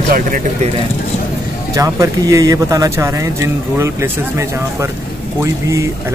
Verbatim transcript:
alternative दे रहे हैं, जहाँ पर कि ये ये बताना चाह रहे हैं जिन रूरल प्लेसेस में जहाँ पर कोई भी